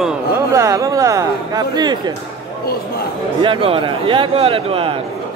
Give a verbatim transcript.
Vamos lá, vamos lá. Capricha. E agora? E agora, Eduardo?